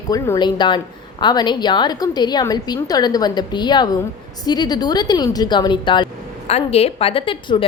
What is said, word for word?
குள் நுழைந்தான். அவனை யாருக்கும் தெரியாமல் பின்தொடர்ந்து வந்த பிரியாவும் சிறிது தூரத்தில் நின்று கவனித்தாள். அங்கே பதட்டத்துடன்